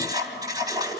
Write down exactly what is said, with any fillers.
(no speech)